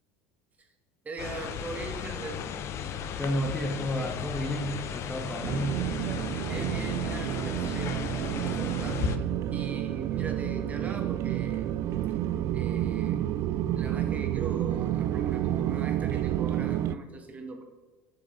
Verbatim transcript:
Edgar, todo bien, Gerson. Bueno, Matías, ¿cómo va? ¿Todo bien? ¿Todo Bien, bien, ya no me pusieron. Y mira, te, te hablaba porque eh, la verdad es que quiero armar una computadora. Esta que tengo ahora no me está sirviendo